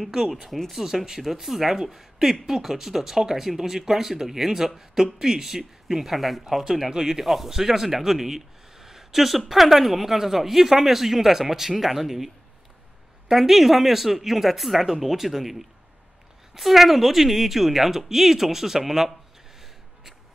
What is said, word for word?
能够从自身取得自然物对不可知的超感性东西关系的原则，都必须用判断力。好，这两个有点拗口，实际上是两个领域。就是判断力，我们刚才说，一方面是用在什么情感的领域，但另一方面是用在自然的逻辑的领域。自然的逻辑领域就有两种，一种是什么呢？